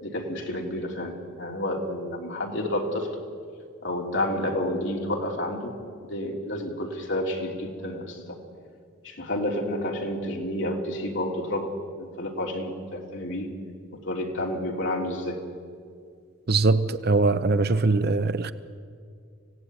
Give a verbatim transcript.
دي كانت مشكلة كبيرة فعلًا، يعني هو لمّا حد يضرب طفل أو الدعم الأبوي دي يتوقّف عنده، دي لازم يكون في سبب شديد جدًا، بس ده مش مخلّف ابنك عشان ترميه أو تسيبه أو تضربه، أنت مخلّفه عشان تعتني بيه وتورّيه الدعم بيكون عامل إزاي. بالظبط، هو أنا بشوف ال-